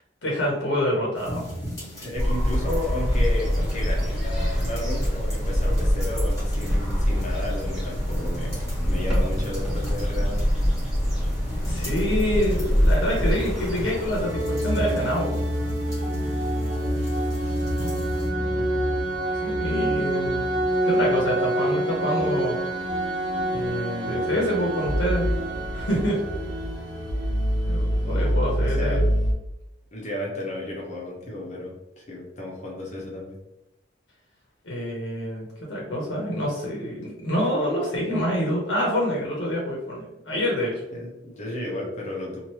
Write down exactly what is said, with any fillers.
Deja un poco de botado. Eh, incluso aunque, aunque ganes o empezar de cero o algo así, sin nada, lo me, me llama mucho la atención. Sí, la verdad que sí, que me quedé con la satisfacción de haber ganado. Sí, ¿qué otra cosa está jugando? Está jugando eh, D C S con ustedes. No le puedo hacer. Últimamente no, yo no juego contigo, pero sí, estamos jugando C S también. Eh, ¿Qué otra cosa? No sé, no, no sé qué más hay. Ah, Fortnite, el otro día jugué Fortnite. Ayer de hecho. Yo, yo igual, pero lo otro.